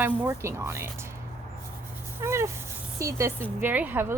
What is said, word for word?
I'm working on it. I'm going to seed this very heavily.